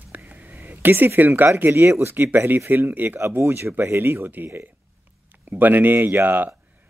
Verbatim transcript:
किसी फिल्मकार के लिए उसकी पहली फिल्म एक अबूझ पहेली होती है। बनने या